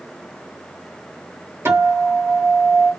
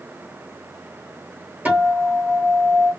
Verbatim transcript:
(no speech)